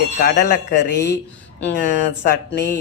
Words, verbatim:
கடலைக்கறி chutney